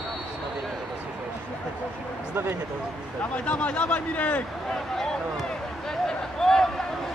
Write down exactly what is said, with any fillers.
Wznowienie to. Dawaj, dawaj, dawaj, Mirek!